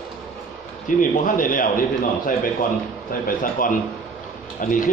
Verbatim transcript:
ที่นี่บ่ทันได้แล้วนี่พี่น้องใส่ไปก่อนใส่ไปซะก่อนอันนี้คือ